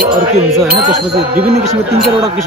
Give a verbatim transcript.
अर्को हुन्छ हैन। त्यसपछि विभिन्न किसिमको तीन चारवटा